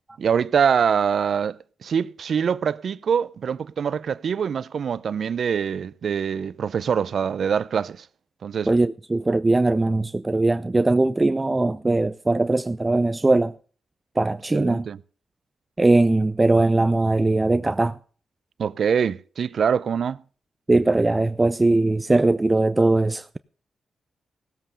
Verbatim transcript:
Y ahorita sí, sí lo practico, pero un poquito más recreativo y más como también de, de profesor, o sea, de dar clases. Entonces, Oye, súper bien, hermano, súper bien. Yo tengo un primo que fue a representar a Venezuela para China, excelente. en, pero en la modalidad de kata. Ok, sí, claro, ¿cómo no? Sí, pero ya después sí se retiró de todo eso.